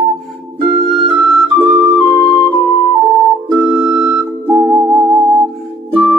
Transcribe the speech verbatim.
(no speech)